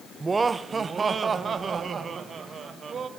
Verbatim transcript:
Moi